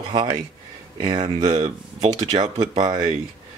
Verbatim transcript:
high, and the voltage output by